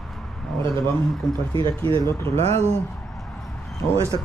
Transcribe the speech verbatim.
Ahora le vamos a compartir aquí del otro lado. Oh, esta